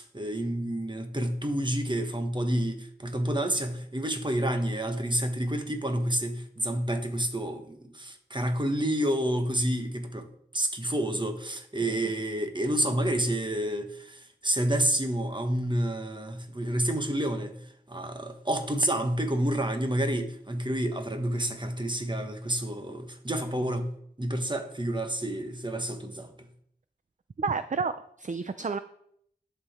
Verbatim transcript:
eh, in pertugi che fa un po' di, porta un po' d'ansia, e invece poi i ragni e altri insetti di quel tipo hanno queste zampette, questo caracollio così che è proprio schifoso. E, e non so, magari se, se dessimo a un... eh, se restiamo sul leone a otto zampe come un ragno, magari anche lui avrebbe questa caratteristica, questo già fa paura di per sé, figurarsi se avesse otto zampe. Beh, però se gli facciamo una